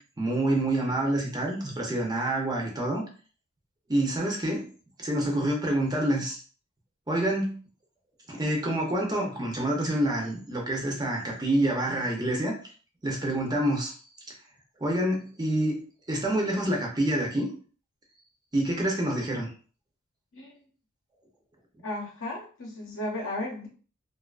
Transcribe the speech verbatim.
muy, muy amables y tal, nos ofrecieron agua y todo. Y ¿sabes qué? Se nos ocurrió preguntarles, oigan, eh, ¿cómo cuánto, como nos llamó la atención la- lo que es esta capilla, barra, iglesia, les preguntamos, oigan, ¿y está muy lejos la capilla de aquí? ¿Y qué crees que nos dijeron? Ajá, pues, es a ver a ver,